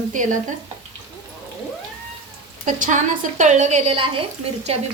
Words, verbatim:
तेलात तर छान असं तळलं गेलेलं आहे. मिरच्या बी